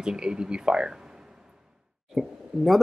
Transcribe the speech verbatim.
A D B Fire. Now